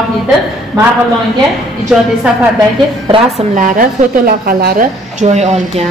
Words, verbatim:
Marg'ilonga ijodiy safardagi rasmlari, fotolavhalari joy olgan.